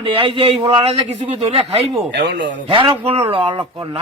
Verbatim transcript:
এই যে এই ফলাটা যে কিছু ধরে খাইবো হেরো কোনো লক্ষণ না।